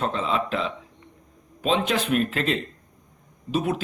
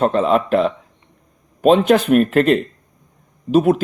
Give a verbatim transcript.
সকাল আটটা পঞ্চাশ মিনিট থেকে দুপুর